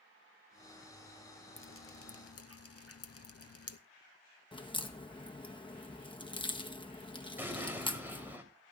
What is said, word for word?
(no speech)